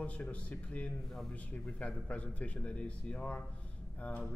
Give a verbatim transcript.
You know, Ciplin, obviously we've had the presentation at A C R. Uh,